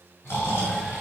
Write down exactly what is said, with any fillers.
(no speech)